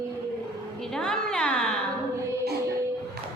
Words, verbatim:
Ram Ram.